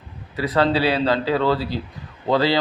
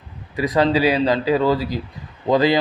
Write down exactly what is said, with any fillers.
త్రిసంధి లేనిదంటే రోజుకి ఉదయం